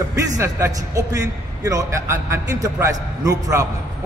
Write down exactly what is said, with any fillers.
A business that you open, you know, an, an enterprise, no problem.